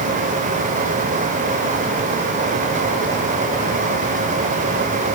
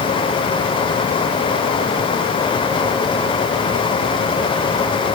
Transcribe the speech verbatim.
(no speech)